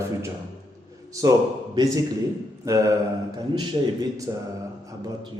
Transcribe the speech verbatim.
future. So basically, uh, can you share a bit uh, about you?